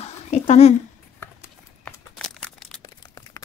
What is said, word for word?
일단은